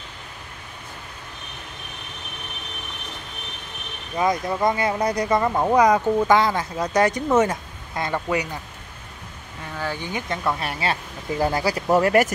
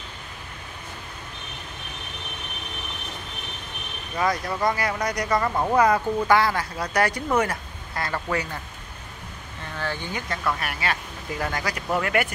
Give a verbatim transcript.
Rồi chào bà con nghe, hôm nay thì con có mẫu uh, Kubota nè, G T chín mươi nè, hàng độc quyền nè, hàng duy nhất chẳng còn hàng nha. Đặc biệt là này có chụp bô bé bé